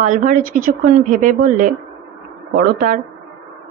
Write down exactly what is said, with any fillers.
Alvarez কিছুক্ষণ ভেবে বললে, করো তার।